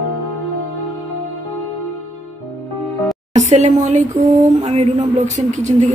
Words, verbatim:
আসসালামু আলাইকুম, আমি রুনা ব্লগস এন্ড কিচেন থেকে